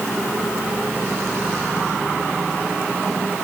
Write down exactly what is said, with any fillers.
(no speech)